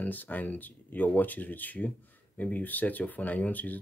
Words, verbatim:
and your watch is with you. Maybe you set your phone and you want to use it